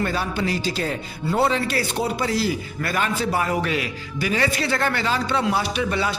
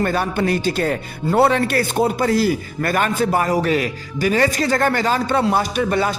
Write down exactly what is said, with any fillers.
मैदान पर नहीं टिके, नौ रन के स्कोर पर ही मैदान से बाहर हो गए। दिनेश की जगह मैदान पर मास्टर ब्लास्टर